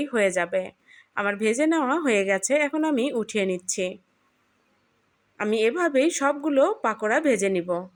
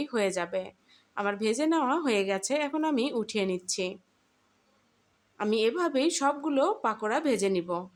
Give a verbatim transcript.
হয়ে যাবে। আমার ভেজে নেওয়া হয়ে গেছে, এখন আমি উঠিয়ে নিচ্ছি। আমি এভাবেই সবগুলো পাকোড়া ভেজে নিব।